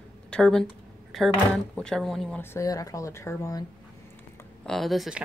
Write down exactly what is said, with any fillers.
turbine, turbine, whichever one you want to say it. I call it turbine. Uh, this is